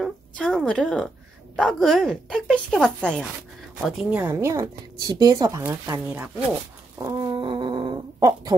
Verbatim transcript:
처음으로 떡을 택배 시켜봤어요. 어디냐 하면 집에서 방앗간이라고 어, 어